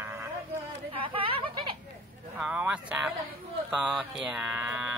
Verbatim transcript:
Awas to ya.